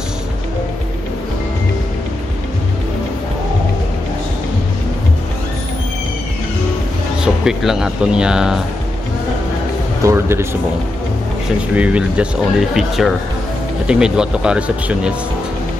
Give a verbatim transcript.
So quick lang aton nga tour diri sa Subong, since we will just only feature, I think may duwa to ka receptionist.